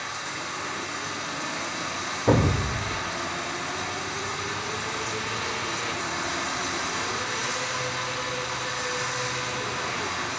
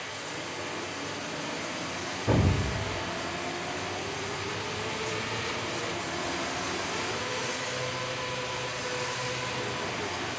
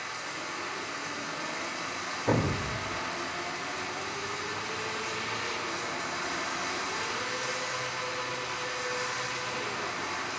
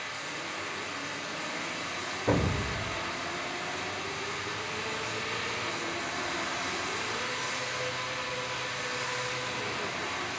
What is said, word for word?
(no speech)